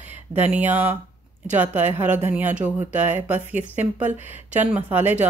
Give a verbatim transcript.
धनिया जाता है, हरा धनिया जो होता है, बस ये सिंपल चंद मसाले जा